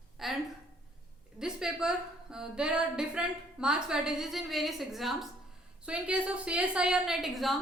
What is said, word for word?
And this paper, uh, there are different mark strategies in various exams. So in case of C S I R NET exam,